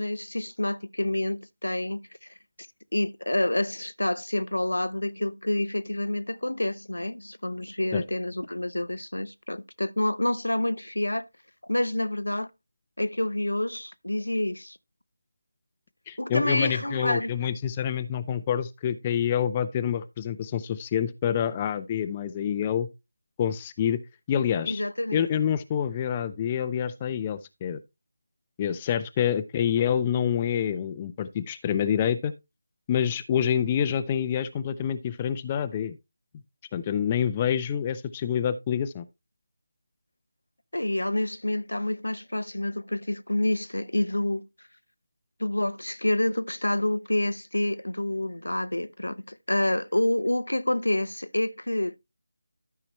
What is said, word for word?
sistematicamente têm acertado sempre ao lado daquilo que efetivamente acontece, não é? Se formos ver certo. Até nas últimas eleições, pronto, portanto não, não será muito fiar, mas na verdade é que eu vi hoje dizia isso. Eu, eu, eu, eu muito sinceramente não concordo que, que a I E L vá ter uma representação suficiente para a A D mais a I E L conseguir, e aliás, eu, eu não estou a ver a A D aliás à I E L sequer. É certo que, que a I E L não é um partido de extrema-direita, mas hoje em dia já tem ideais completamente diferentes da A D. Portanto, eu nem vejo essa possibilidade de coligação. A I E L neste momento está muito mais próxima do Partido Comunista e do, do Bloco de Esquerda do que está do P S D, do, da A D. Pronto. Uh, o, o que acontece é que